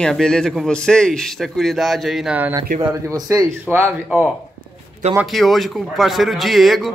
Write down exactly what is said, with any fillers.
Beleza com vocês? Tranquilidade aí na, na quebrada de vocês? Suave? Ó, estamos aqui hoje com o parceiro Diego.